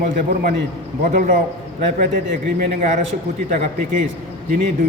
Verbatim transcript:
मलदेपुर मानी बदल रक ट्राइपार्टाइट एग्रीमेंट आरो सुकुति टाका पेकेज दिनै